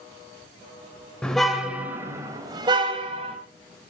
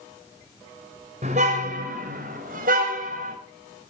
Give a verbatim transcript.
(no speech)